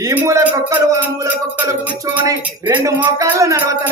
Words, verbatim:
ఈ మూల కుక్కలు ఆ మూల కుక్కలు కూర్చొని రెండు మోకాళ్ళు నడవత